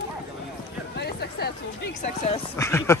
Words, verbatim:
Very successful, big success. Big.